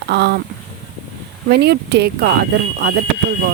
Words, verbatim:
um, when you take uh, other other people